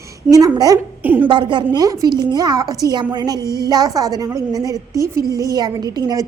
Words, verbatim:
ഇനി നമ്മുടെ ബർഗറിന് ഫില്ലിങ് ചെയ്യാൻ പോകണം. എല്ലാ സാധനങ്ങളും ഇങ്ങനെ നിരത്തി ഫില്ല് ചെയ്യാൻ വേണ്ടിയിട്ട് ഇങ്ങനെ